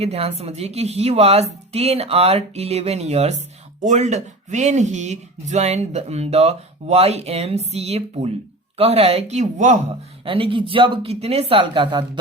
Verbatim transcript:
ध्यान समझिए कि ही वाज टेन और eleven years old when he joined the Y M C ए पुल। कह रहा है कि वह यानी कि जब कितने साल का था,